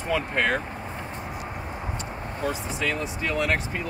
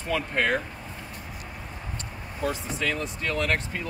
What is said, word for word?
One pair. Of course, the stainless steel N X P